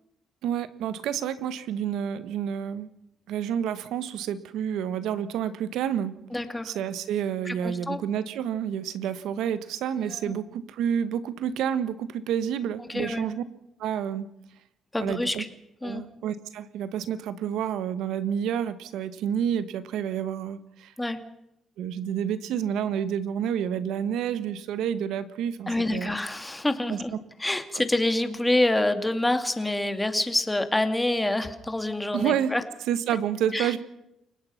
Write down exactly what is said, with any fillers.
Ouais, bah, en tout cas, c'est vrai que moi, je suis d'une, heu, d'une, heu, région de la France où c'est plus, heu, on va dire, le temps est plus calme. D'accord. C'est assez, heu, il Plus y a il y a constant? beaucoup de nature, hein, il y a aussi de la forêt et tout ça, mais c'est Mmh. beaucoup plus beaucoup plus calme, beaucoup plus paisible. OK, Les ouais. changements pas, heu, Pas voilà, il va pas brusque. Mmh. ouais, c'est ça, il va pas se mettre à pleuvoir, heu, dans la demi heure et puis ça va être fini et puis après il va y avoir, heu Ouais. heu, j'ai dit des bêtises, mais là, on a eu des journées où il y avait de la neige, du soleil, de la pluie, enfin, Ah oui, c'était, heu, d'accord. assez intense. C'était les giboulées, heu, de mars, mais versus, heu, années, heu, dans une journée, Ouais, quoi. c'est ça. Bon, peut-être pas